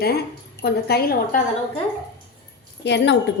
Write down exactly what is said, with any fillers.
கொஞ்சம் கையில் ஒட்டாத அளவுக்கு எண்ணெய் விட்டுக்கணும்.